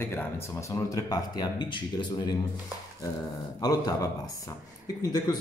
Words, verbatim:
grave, insomma sono le tre parti A, B, C che le suoneremo eh, all'ottava bassa, e quindi è così.